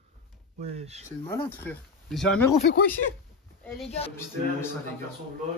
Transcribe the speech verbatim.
Wesh. C'est une malade, frère. Mais j'ai un mère, on fait quoi ici? Eh les gars. C'est les garçons vlog.